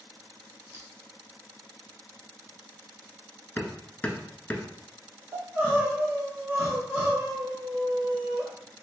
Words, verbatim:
(no speech)